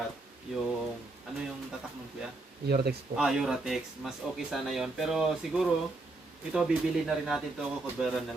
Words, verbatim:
yung, ano yung tatak mo kuya? Uratex po. Ah, Uratex. Mas okay sana yon. Pero siguro, ito bibili na rin natin to, kukubaran na